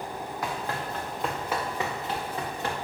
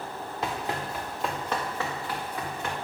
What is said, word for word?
(no speech)